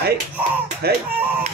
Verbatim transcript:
Hey, hey.